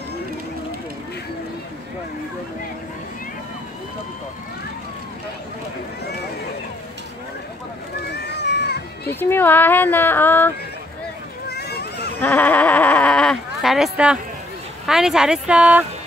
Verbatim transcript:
지침이와 혜나. 어. 잘했어. 하은이 잘했어.